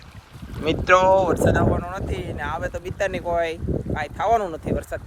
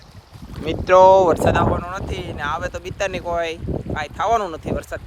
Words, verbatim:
મિત્રો વરસાદ આવવાનો નથી ને આવે તો બિતરની કોઈ કાંઈ થવાનું નથી. વરસાદ